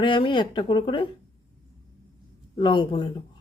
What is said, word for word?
পরে আমি একটা করে করে লং বুনে নেব।